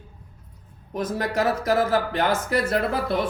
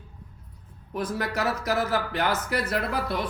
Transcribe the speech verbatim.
उसमें करत करत अभ्यास के जड़वत हो